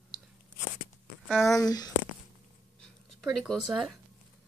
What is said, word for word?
Um, it's a pretty cool set.